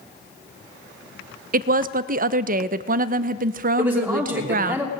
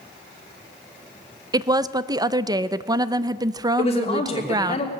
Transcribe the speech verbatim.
It was but the other day that one of them had been thrown rudely to the ground,